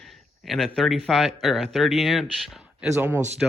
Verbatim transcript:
and a thirty-five or a thirty inch is almost double.